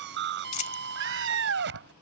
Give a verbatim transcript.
(no speech)